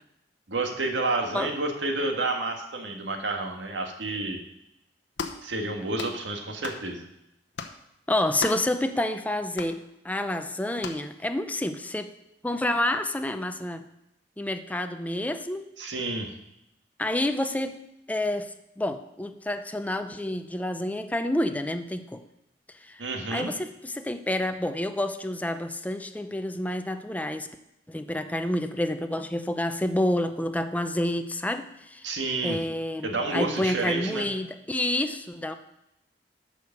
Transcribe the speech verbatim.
Gostei da lasanha e Ah, gostei do- da massa também, do macarrão, né? Acho que seriam boas opções, com certeza. Ó, se você optar em fazer a lasanha, é muito simples. Você compra a massa, né? Massa em mercado mesmo. Sim, Aí você, é, bom, o tradicional de, de lasanha é carne moída, né? Não tem como. Aí você, uhum, você tempera, bom, eu gosto de usar bastante temperos mais naturais para temperar carne moída. Por exemplo, eu gosto de refogar a cebola, colocar com azeite, sabe? sim. É, Porque dá um aí gosto põe a carne diferente, né? moída. E isso dá.